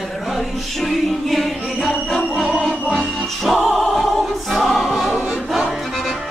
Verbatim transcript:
Райшине рядового шел солдат.